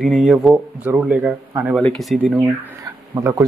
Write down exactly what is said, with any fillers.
नहीं है वो ज़रूर लेगा आने वाले किसी दिनों में, मतलब कुछ